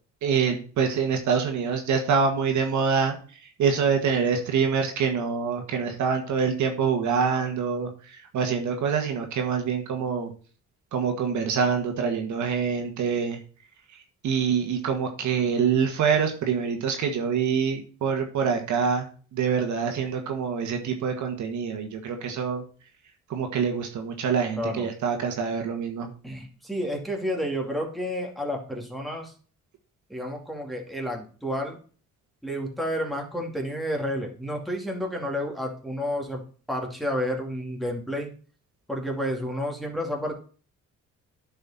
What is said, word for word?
eh, pues en Estados Unidos ya estaba muy de moda eso de tener streamers que no, que no estaban todo el tiempo jugando o haciendo cosas, sino que más bien como, como conversando, trayendo gente. Y, y como que él fue de los primeritos que yo vi por, por acá, de verdad haciendo como ese tipo de contenido. Y yo creo que eso como que le gustó mucho a la gente que ya Claro. estaba cansada de ver lo mismo. Sí, es que fíjate, yo creo que a las personas, digamos como que el actual, le gusta ver más contenido I R L. No estoy diciendo que no le, a uno se parche a ver un gameplay, porque pues uno siempre se ha, par-